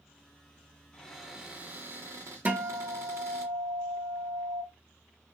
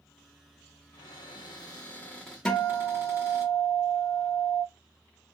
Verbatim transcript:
(no speech)